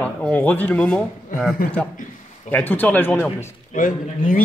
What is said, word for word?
On revit le moment euh, plus tard. Et à toute heure de la journée en plus. Ouais, nuit.